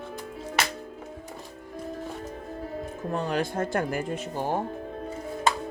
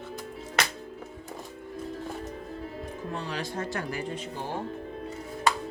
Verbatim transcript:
구멍을 살짝 내주시고